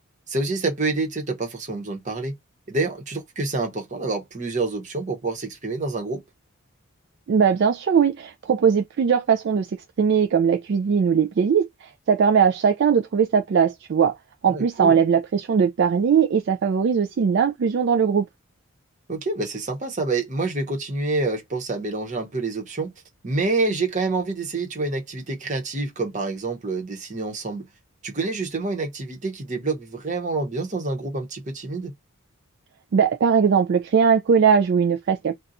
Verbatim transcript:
Ça aussi, ça peut aider, tu sais, tu pas forcément besoin de parler. Et d'ailleurs, tu trouves que c'est important d'avoir plusieurs options pour pouvoir s'exprimer dans un groupe? Bah, bien sûr, oui. Proposer plusieurs façons de s'exprimer, comme la cuisine ou les playlists, ça permet à chacun de trouver sa place, tu vois. En Ah plus, ça cool. enlève la pression de parler et ça favorise aussi l'inclusion dans le groupe. OK, bah, c'est sympa ça. Bah, moi, je vais continuer, heu, je pense à mélanger un peu les options, mais j'ai quand même envie d'essayer, tu vois, une activité créative comme par exemple, heu, dessiner ensemble. Tu connais justement une activité qui débloque vraiment l'ambiance dans un groupe un petit peu timide? Bah, par exemple, créer un collage ou une fresque